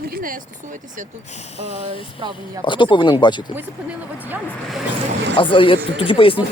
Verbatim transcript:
Ви не стосуєтеся тут е, справи ніякої. А хто повинен бачити? Ми зупинили водія, ми спілкуємося. А тоді поясніть.